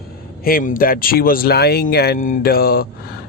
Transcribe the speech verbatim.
him that she was lying and uh,